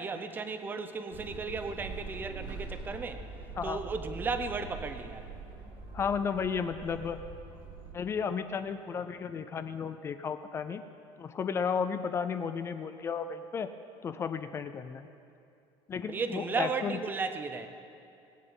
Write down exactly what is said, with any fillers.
ये अमित शाह ने एक वर्ड उसके मुंह से निकल गया वो टाइम पे क्लियर करने के चक्कर में, तो वो जुमला भी वर्ड पकड़ लिया। हाँ मतलब वही है, मतलब मैं भी अमित शाह ने पूरा वीडियो देखा नहीं हो, देखा हो पता नहीं, तो उसको भी लगा होगा पता नहीं मोदी ने बोल दिया होगा कहीं पे, तो उसको भी डिफेंड करना है। लेकिन ये जुमला वर्ड नहीं बोलना चाहिए था।